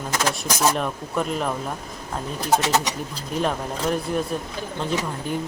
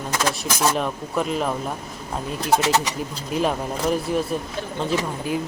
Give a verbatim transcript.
नंतर शिट्टीला कुकर लावला आणि एकीकडे घेतली भांडी लावायला. बरेच दिवस म्हणजे भांडी